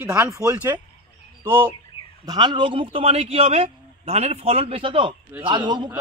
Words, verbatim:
ধান ফলছে তো ধান রোগমুক্ত মানে কি হবে ধানের ফলন বেশি তো রোগমুক্ত